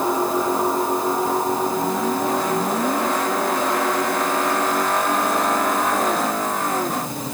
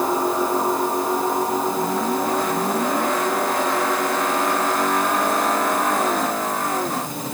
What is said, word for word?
(no speech)